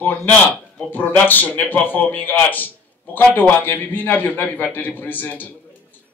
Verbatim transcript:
bonna mu production ne performing arts mukadde wange ebibiina byonna bibadde represented